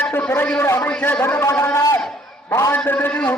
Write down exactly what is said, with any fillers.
துறையுடைய அமைச்சர் கருமாகிறார் மாண்புமிகு